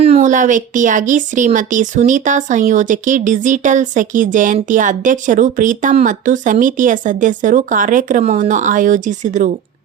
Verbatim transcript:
ಮೂಲ ವ್ಯಕ್ತಿಯಾಗಿ ಶ್ರೀಮತಿ ಸುನೀತಾ ಸಂಯೋಜಕಿ, ಡಿಜಿಟಲ್ ಸಖಿ ಜಯಂತಿಯ ಅಧ್ಯಕ್ಷರು ಪ್ರೀತಮ್ ಮತ್ತು ಸಮಿತಿಯ ಸದಸ್ಯರು ಕಾರ್ಯಕ್ರಮವನ್ನು ಆಯೋಜಿಸಿದರು.